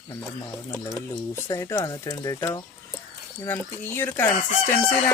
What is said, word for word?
നമ്മുടെ മാവ് നല്ലപോലെ ലൂസായിട്ട് വന്നിട്ടുണ്ട് കേട്ടോ. നമുക്ക് ഈ ഒരു കൺസിസ്റ്റൻസിയിലാണ്